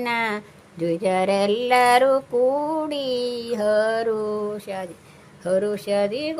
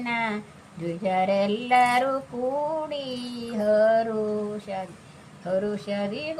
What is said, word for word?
ದ್ವಿಜರೆಲ್ಲರೂ ಕೂಡಿ ಹರುಷದಿ ಹರುಷದಿ